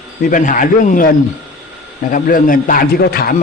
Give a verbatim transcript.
มีปัญหาเรื่องเงินนะครับเรื่องเงินตามที่เขาถาม